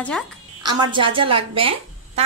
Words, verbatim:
যাক আমার যা যা লাগবে